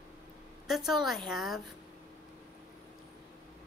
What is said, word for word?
That's all I have.